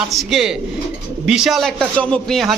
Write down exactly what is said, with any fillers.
আজকে বিশাল একটা চমক নিয়ে